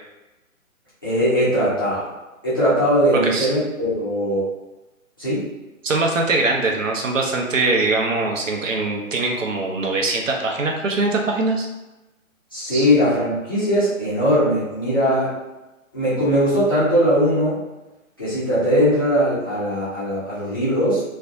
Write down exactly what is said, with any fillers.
He, he tratado, he tratado de Porque s- meterme, pero sí. son bastante grandes, ¿no? Son bastante, digamos, en, en- tienen como novecientas páginas, creo, ochocientas páginas. Sí, la franquicia es enorme. Mira, me, me gustó tanto la uno que sí traté de entrar al- a, la- a la- a los libros